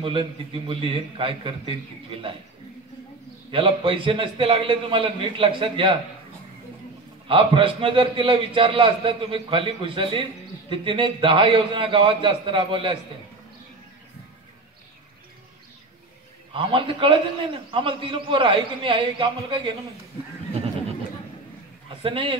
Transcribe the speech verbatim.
मुलं किती मुली आहेत, काय करते किती नाही, याला पैसे नसते लागले तुम्हाला नीट लक्षात घ्या। हा प्रश्न जर तिला विचारला असता तुम्ही खाली खुशाली तर तिने दहा योजना गावात जास्त राबवल्या असत्या। आम्हाला ते कळत नाही ना, आम्हाला तिला पोर आहे की नाही आहे की आम्हाला काय घेणं म्हणजे असं नाही।